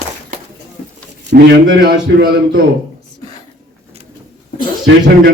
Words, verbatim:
మీ అందరి ఆశీర్వాదంతో స్టేషన్